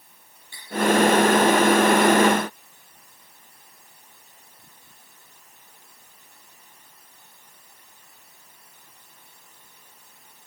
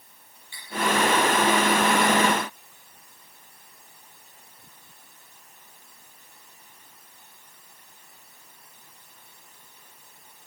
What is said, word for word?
(no speech)